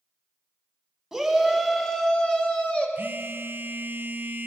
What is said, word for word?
(no speech)